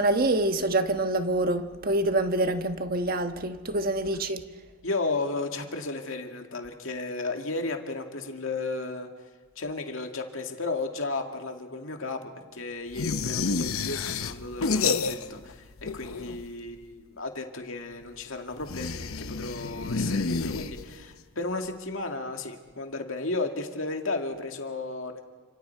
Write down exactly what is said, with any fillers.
Da lì so già che non lavoro, poi dobbiamo vedere anche un po' con gli altri. Tu cosa ne dici? Io ho già preso le ferie in realtà perché ieri appena ho preso il... Cioè non è che le ho già prese, però ho già parlato col mio capo perché ieri ho appena preso il biglietto e sono andato dal progetto e quindi ha detto che non ci saranno problemi, che potrò essere libero, quindi per una settimana sì, può andare bene. Io a dirti la verità avevo preso